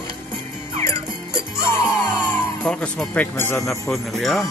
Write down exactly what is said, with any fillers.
Koliko smo pekmeza napunili, a?